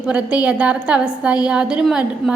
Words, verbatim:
പുറത്തെ യഥാർത്ഥ അവസ്ഥ യാതൊരു